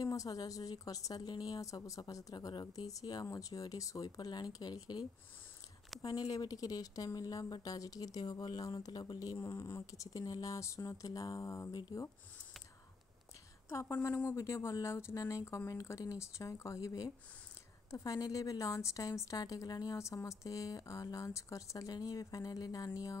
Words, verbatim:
मो सजासुजी कर सारे आ सब सफा सुतरा कर रख देसी आ मो झील शोई पड़ा खेली खेली तो फाइनाली एबे टिके रेस्ट टाइम मिलला बट आज टिके देह भल लागुनतला बोली किछि दिन हैला आसुनतला वीडियो तो आपण माने मो वीडियो भल लागुच ना नहीं कमेंट करी निश्चय कहिबे। तो फाइनाली एबे लंच टाइम स्टार्ट हो गलानी आ समस्ते लंच कर सारे फाइनाली नानी आ